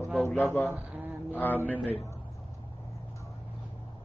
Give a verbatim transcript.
Maulava. Amen.